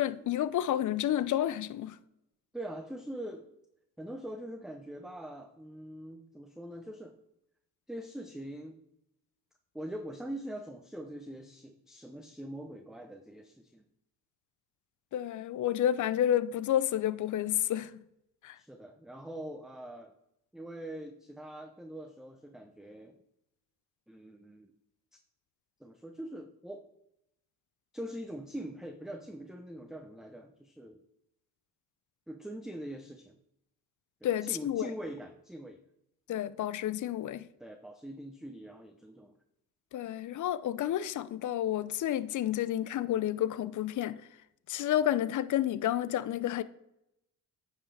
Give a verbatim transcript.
一个不好，可能真的招来什么。对啊，就是很多时候就是感觉吧，嗯，怎么说呢？就是这些事情，我觉得我相信世界上总是有这些邪什么邪魔鬼怪的这些事情。对，我觉得反正就是不作死就不会死。是的，然后呃，因为其他更多的时候是感觉，嗯，怎么说？就是我就是一种敬佩，不叫敬佩，就是那种叫什么来着？就是就尊敬这些事情，对，对，敬敬敬畏。畏感，敬畏感，对，保持敬畏。对，保持一定距离，然后也尊重它。对，然后我刚刚想到，我最近最近看过了一个恐怖片，其实我感觉它跟你刚刚讲那个很